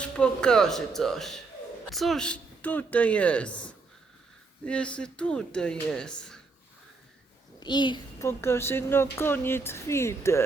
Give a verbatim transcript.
Pokażę coś. Coś tutaj jest. Jest tutaj jest. I pokażę na koniec wideo.